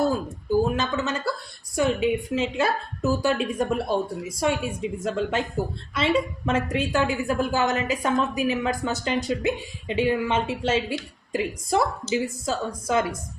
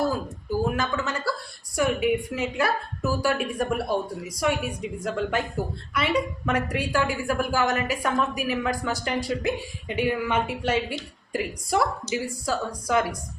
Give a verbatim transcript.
ఉంది. టూ ఉన్నప్పుడు మనకు సో డెఫినెట్గా టూతో డివిజబుల్ అవుతుంది. So it is divisible by two. And మనకు త్రీతో డివిజబుల్ కావాలంటే some of the numbers must and should be multiplied with three. So DV sorry